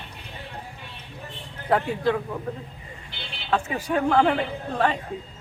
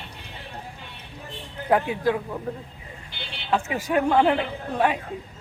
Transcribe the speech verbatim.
জাতির জন্য করবে, আজকে সে মানে নাই।